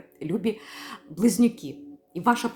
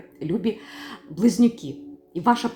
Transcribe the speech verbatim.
любі близнюки. І ваша